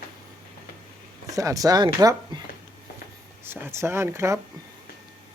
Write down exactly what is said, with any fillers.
สะอาดสะอ้านครับสะอาดสะอ้านครับ